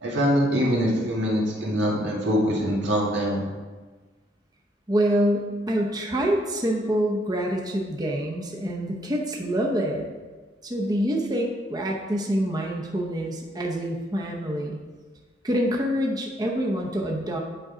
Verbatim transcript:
I found that even a few minutes can help them focus and calm down. Well, I've tried simple gratitude games and the kids love it. So, do you think practicing mindfulness as a family could encourage everyone to adopt